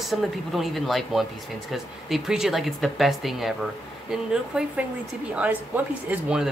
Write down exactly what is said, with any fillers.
Some of the people don't even like One Piece fans because they preach it like it's the best thing ever. And quite frankly, to be honest, One Piece is one of the